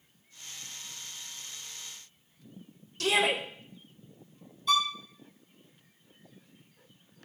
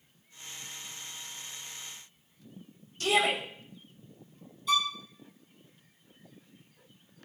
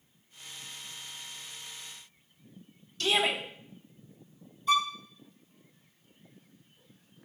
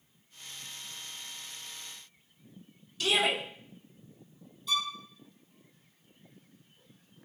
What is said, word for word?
Damn it!